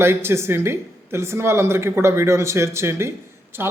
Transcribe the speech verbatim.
Like చేసేయండి, తెలిసిన వాళ్ళందరికీ కూడా వీడియోని షేర్ చేయండి.